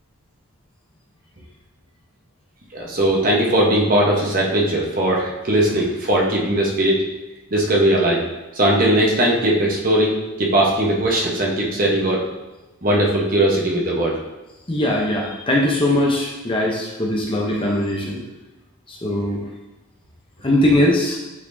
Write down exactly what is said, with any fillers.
Yeah, so thank you for being part of this adventure, for listening, for keeping the spirit discovery alive. So until next time, keep exploring, keep asking the questions, and keep sharing your wonderful curiosity with the world. Yeah, yeah. Thank you so much, guys, for this lovely conversation. So, anything else?